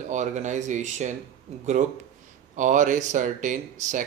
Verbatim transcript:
organization, group, or a certain section